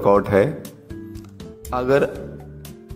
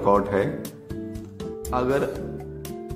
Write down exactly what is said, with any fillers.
Record है। अगर